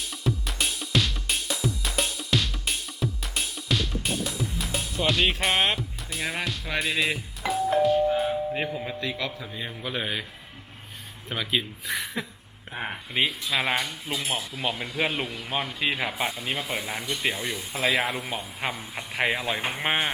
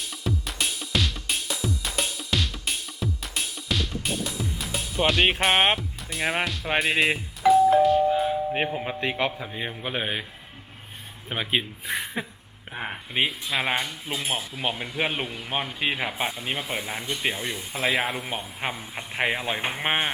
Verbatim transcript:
สวัสดีครับเป็นไงบ้างสบายดีๆวันนี้ผมมาตีกอล์ฟแถวนี้ผมก็เลยจะมากินวันนี้มาร้านลุงหม่อมลุงหม่อมเป็นเพื่อนลุงม่อนที่สถาปัตย์วันนี้มาเปิดร้านก๋วยเตี๋ยวอยู่ภรรยาลุงหม่อมทำผัดไทยอร่อยมากๆ